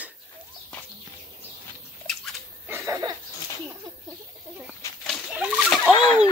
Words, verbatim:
Oh!